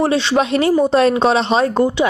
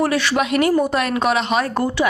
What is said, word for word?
police বাহিনী মোতায়েন করা হয় গোটা